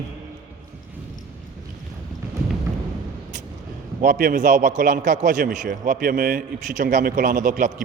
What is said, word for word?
Łapiemy za oba kolanka, kładziemy się, łapiemy i przyciągamy kolano do klatki